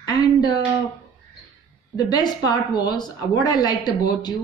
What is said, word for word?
And uh, the best part was, uh, what I liked about you,